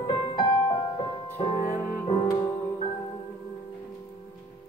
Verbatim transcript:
(no speech)